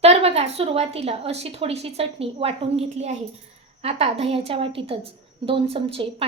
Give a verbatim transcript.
तर बघा, सुरुवातीला अशी थोडीशी चटणी वाटून घेतली आहे. आता दह्याच्या वाटीतच दोन चमचे